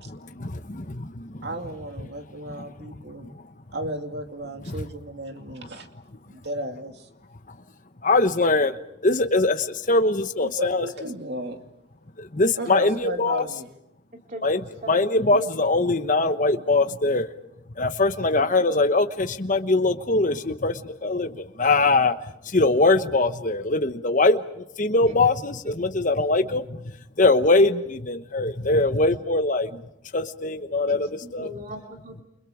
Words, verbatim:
I don't want to work around people. I'd rather work around children and animals. Dead ass. I just learned, this is as, as terrible as it's going to sound. It's, it's, this my Indian boss, my, my Indian boss is the only non-white boss there. And at first when I got her, I was like, okay, she might be a little cooler. She a person of color. But nah, she the worst boss there. Literally, the white female bosses, as much as I don't like them, they're way than her. They're way more like trusting and all that other stuff.